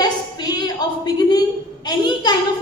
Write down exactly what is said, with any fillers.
best way of beginning any kind of